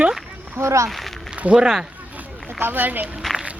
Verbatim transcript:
Що? Гора. Гора. Така велика.